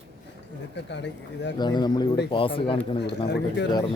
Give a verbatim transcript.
ഇതാണ് നമ്മളിവിടെ പാസ് കാണിക്കണം. ഇവിടെ അങ്ങോട്ട് കയറണം.